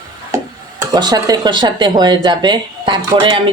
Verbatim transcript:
কষাতে কষাতে হয়ে যাবে। তারপরে আমি